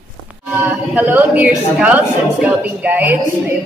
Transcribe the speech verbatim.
Uh, hello dear scouts and scouting guides.